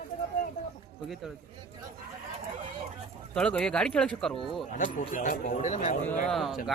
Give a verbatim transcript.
ಹೋಗಿ ತಳಗೆ ತಳಗ ಗಾಡಿ ಕೆಳಗೆ ಸಿಕ್ಕಾರು